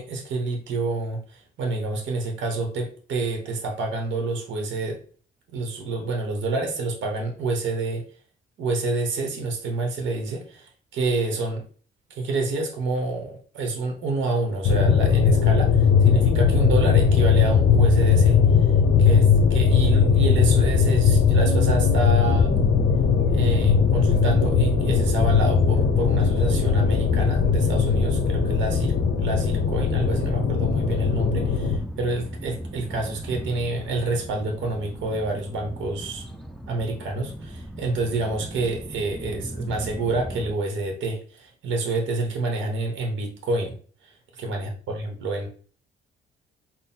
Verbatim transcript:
es que el litio, bueno, digamos que en ese caso te, te, te está pagando los U S D, los, los- bueno, los dólares te los pagan U S D, U S D C, si no estoy mal se le dice, que son, ¿qué quiere decir? Es como, es un uno a uno, o sea, la- en escala significa que un dólar equivale a un U S D C, que es, que, y, y el U S D C, yo la vez pasada estaba eh, consultando y ese es avalado por, por una asociación americana de Estados Unidos, creo que es la, Cir, la Circoin, algo así, no me acuerdo muy bien el nombre, pero el, el, el caso es que tiene el respaldo económico de varios bancos americanos, entonces digamos que eh, es, es más segura que el U S D T. El U S D T es el que manejan en, en Bitcoin, el que manejan, por ejemplo, en...